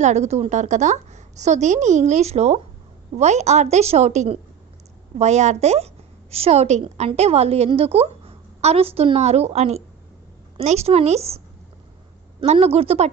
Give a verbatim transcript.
అడుగుతూ ఉంటారు కదా. సో దీన్ని ఇంగ్లీష్లో why are they shouting, why are they shouting అంటే వాళ్ళు ఎందుకు అరుస్తున్నారు అని. నెక్స్ట్ వన్ ఈస్ నన్ను గుర్తుపట్ట